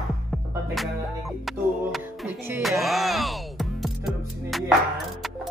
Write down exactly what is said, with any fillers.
Tempat pegangannya gitu. Lucu ya. Wow. Terus sini dia.